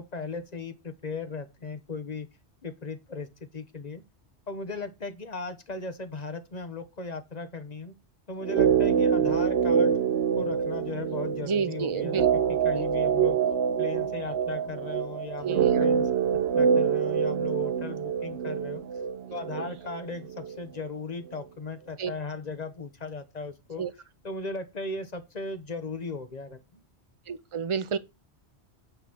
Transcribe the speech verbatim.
पहले से ही प्रिपेयर रहते हैं कोई भी विपरीत परिस्थिति के लिए। और मुझे लगता है कि आजकल जैसे भारत में हम लोग को यात्रा करनी है, तो मुझे लगता है कि आधार कार्ड को रखना जो है बहुत जी, ज़रूरी हो जी, गया है, क्योंकि बिल्कुल। कहीं भी हम लोग प्लेन से यात्रा कर रहे हो या हम लोग जी, ट्रेन से यात्रा कर रहे हो या हम लोग होटल बुकिंग कर रहे हो, तो आधार कार्ड एक सबसे ज़रूरी डॉक्यूमेंट जी, रहता है, हर जगह पूछा जाता है उसको। जी, तो मुझे लगता है ये सबसे ज़रूरी हो गया रखना। बिल्कुल, बिल्कुल।